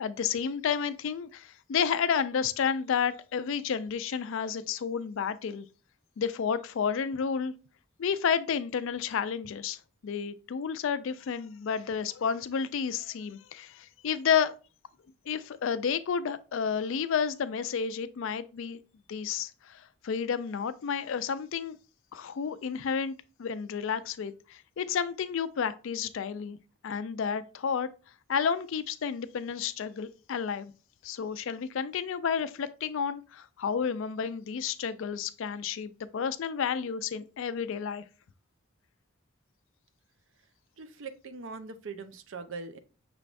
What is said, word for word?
At the same time, I think they had to understand that every generation has its own battle. They fought foreign rule, we fight the internal challenges. The tools are different, but the responsibility is same. If the if uh, they could uh, leave us the message, it might be this: freedom, not my uh, something who inherent when relax with. It's something you practice daily, and that thought alone keeps the independence struggle alive. So, shall we continue by reflecting on how remembering these struggles can shape the personal values in everyday life? Reflecting on the freedom struggle